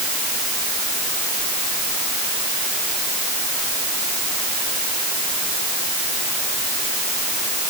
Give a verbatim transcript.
(no speech)